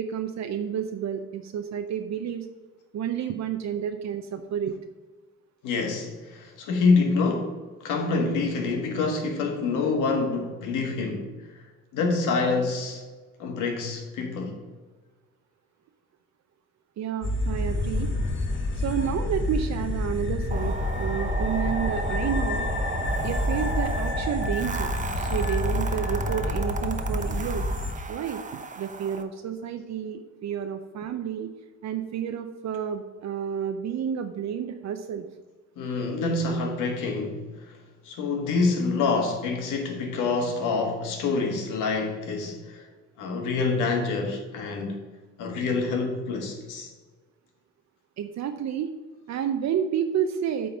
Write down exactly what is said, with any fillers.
becomes uh, invisible if society believes only one gender can suffer it. Yes. So he did not complain legally because he felt no one would believe him. That silence breaks people. Yeah, I agree. So now let me share the another side. Uh, women that I know, they face the actual danger. She didn't report anything for years. Why? The fear of society, fear of family, and fear of uh, uh, being a blamed herself. Mm, that's a heartbreaking. So these laws exist because of stories like this, uh, real danger and uh, real helplessness. Exactly. And when people say